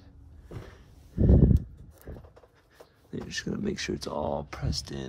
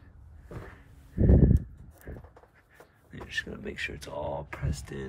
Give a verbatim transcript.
We're just gonna make sure it's all pressed in.